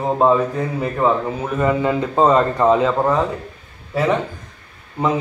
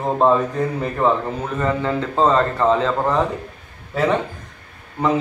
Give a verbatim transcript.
භාවිතයෙන් මේකේ වර්ගමූල හොයන්න යන්න එපා. ඔයාගේ කාලය අපරාධේ. එහෙනම්